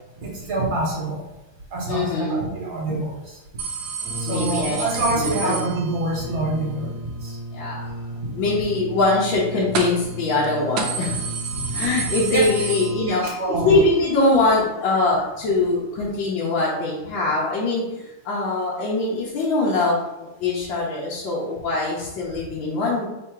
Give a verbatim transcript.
it's still possible as long as we have, you know, a divorce. So maybe as long as we have a divorce law in the Philippines. Yeah. Maybe one should convince the other one. If they really, you know, if they really don't want uh, to continue what they have. I mean, uh, I mean, if they don't love each other, so why still living in one